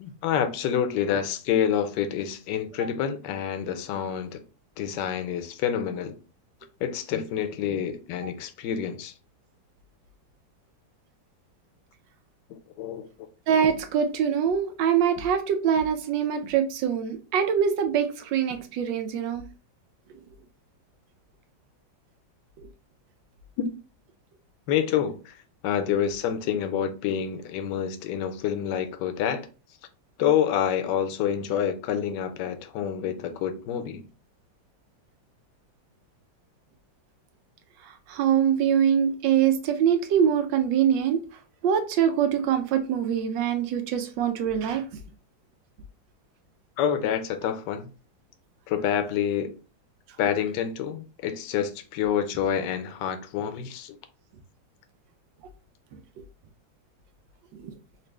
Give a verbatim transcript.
Oh, absolutely. The scale of it is incredible and the sound design is phenomenal. It's definitely an experience. That's good to know. I might have to plan a cinema trip soon. I do miss the big screen experience, you know. Me too. Uh, there is something about being immersed in a film like uh, that, though I also enjoy curling up at home with a good movie. Home viewing is definitely more convenient. What's your go to comfort movie when you just want to relax? Oh, that's a tough one. Probably Paddington two. It's just pure joy and heartwarming.